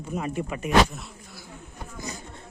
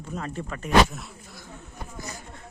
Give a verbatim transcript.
அப்படின்னு அடி பட்டை எடுக்கணும்.